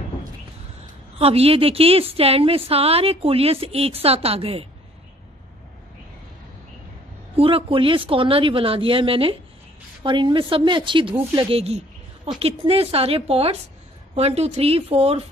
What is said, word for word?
अब ये देखिए स्टैंड में सारे कोलियस एक साथ आ गए, पूरा कोलियस कॉर्नर ही बना दिया है मैंने, और इनमें सब में अच्छी धूप लगेगी। और कितने सारे pots, one two three four